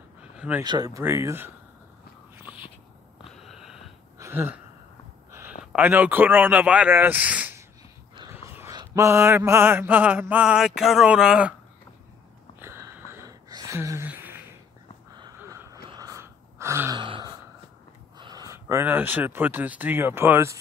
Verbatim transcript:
Make sure I breathe. I know coronavirus. My, my, my, my corona. Right now I should put this thing on pause.